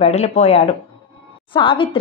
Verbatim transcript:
వెడలిపోయాడు. Savitri